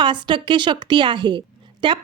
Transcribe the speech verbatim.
पाच टक्के शक्ती आहे. त्या